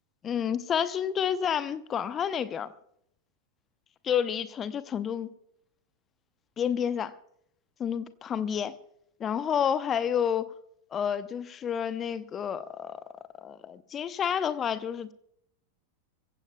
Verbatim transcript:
嗯，三星堆在广汉那边儿，就离成就成都边边上，成都旁边。然后还有呃，就是那个呃金沙的话，就是